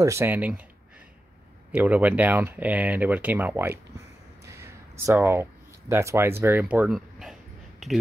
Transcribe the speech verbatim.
color sanding, it would have went down and it would have came out white. So that's why it's very important